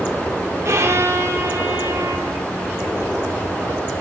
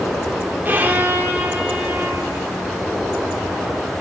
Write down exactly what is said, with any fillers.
(no speech)